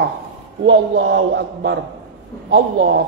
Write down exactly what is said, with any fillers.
Wallahu akbar. Allah